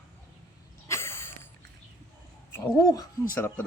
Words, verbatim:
Oh, sarap ka.